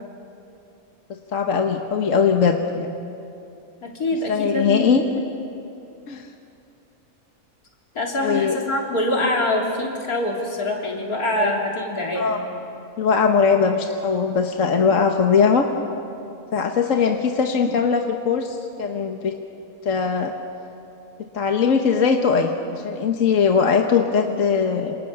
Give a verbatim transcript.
بس صعب قوي قوي قوي بجد يعني. اكيد مش اكيد سهل لازم. نهائي. لا صح، احساس و صعب، والوقعة فيه تخوف الصراحة، يعني الوقعة هتوجع يعني. اه الوقعة مرعبة مش تخوف بس، لا الوقعة فظيعة. فأساسا يعني في سيشن كاملة في الكورس كان بت بتعلمك ازاي تقعي، عشان انتي وقعته بجد